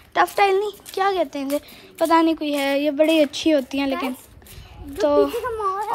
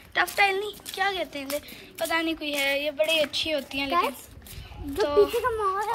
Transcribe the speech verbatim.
tough tile नहीं, क्या कहते हैं ये, पता नहीं कोई है, ये बड़ी अच्छी होती हैं लेकिन तो